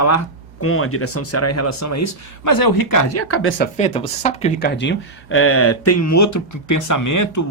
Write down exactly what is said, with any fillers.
falar com a direção do Ceará em relação a isso, mas é o Ricardinho, a cabeça feita. Você sabe que o Ricardinho é, tem um outro pensamento,